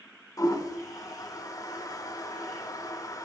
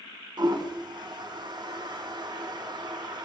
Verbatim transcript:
(no speech)